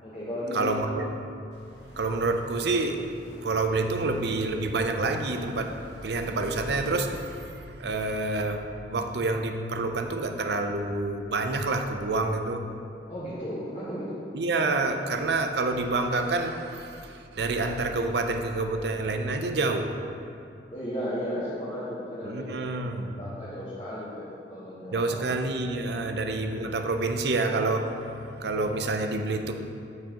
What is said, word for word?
Oke, kalau kalau menurut kalau menurutku sih Pulau Belitung lebih lebih banyak lagi tempat pilihan tempat wisatanya. Terus eh, waktu yang diperlukan tuh gak terlalu banyak lah kebuang gitu. Oh gitu, kenapa gitu? Iya, karena kalau di Bangka kan dari antar kabupaten ke kabupaten yang lain aja jauh. Oh iya iya, sepakat tuh. Saya dari Mm-mm. Bangka jauh sekali itu kalau dari Jauh Bangka. sekali eh, dari ibu kota provinsi ya. Kalau kalau misalnya di Belitung